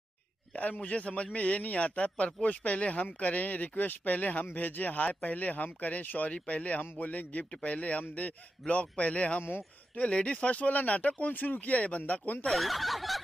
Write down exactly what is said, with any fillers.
यार मुझे समझ में ये नहीं आता, प्रपोज पहले हम करें, रिक्वेस्ट पहले हम भेजें, हाय पहले हम करें, सॉरी पहले हम बोलें, गिफ्ट पहले हम दे, ब्लॉग पहले हम हो। तो ये लेडीज फर्स्ट वाला नाटक कौन शुरू किया? ये बंदा कौन था ये?